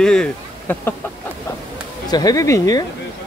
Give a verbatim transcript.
Yeah. So have you been here?